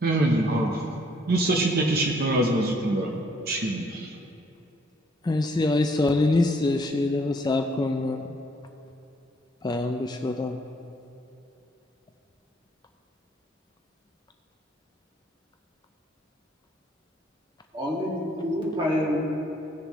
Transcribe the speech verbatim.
Hmm, آه. دوست داشتید بکشید کنار از بازیتون برم چی؟ مرسی. آی سالی نیستش، یه دقیقه صبر کن من پیام بهش بدم. آن تو گروه پیام